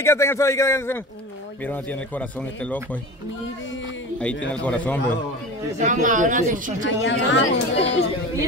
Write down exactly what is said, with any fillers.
Quédate en el suelo, ahí, quédate en el suelo. Mira dónde tiene el corazón este loco. Eh. Ahí tiene el corazón, bro.